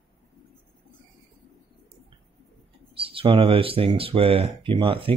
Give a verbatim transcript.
It's one of those things where you might think,